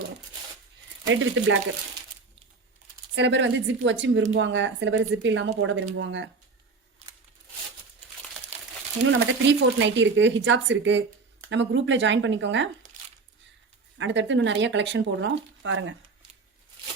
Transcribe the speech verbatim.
Red with black. சில பேர் வந்து ஜிப் வச்சு விரும்புவாங்க, சில பேர் ஜிப் இல்லாமல் போட விரும்புவாங்க. இன்னும் நம்மகிட்ட த்ரீ ஃபோர்த் நைட்டி இருக்குது, ஹிஜாப்ஸ் இருக்குது. நம்ம குரூப்பில் ஜாயின் பண்ணிக்கோங்க. அடுத்தடுத்து இன்னும் நிறைய கலெக்ஷன் போடுறோம் பாருங்கள்.